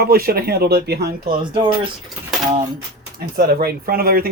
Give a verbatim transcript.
Probably should have handled it behind closed doors um, instead of right in front of everything.